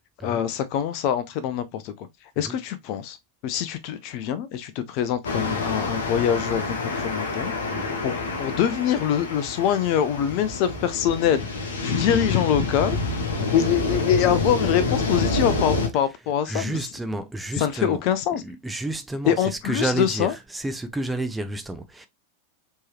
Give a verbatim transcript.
heu, ça commence à entrer dans n'importe quoi. Est-ce que Mmh. tu penses que si tu te tu viens et tu te présentes comme un un voyageur non complémentaire, pour pour devenir le le soigneur ou le médecin personnel du dirigeant local et et et et avoir une réponse positive par par rapport à ça? Justement, Ça ne fait justement, aucun sens. justement, Et c'est en ce que plus j'allais de dire. ça C'est ce que j'allais dire, justement.